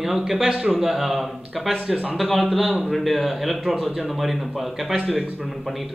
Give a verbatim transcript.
capacitor வந்து capacitors அந்த காலத்துல ரெண்டு எலக்ட்ரோட்ஸ் வச்சு அந்த மாதிரி இந்த கெப்பாசிட்டிவ் எக்ஸ்பெரிமெண்ட் பண்ணிட்டு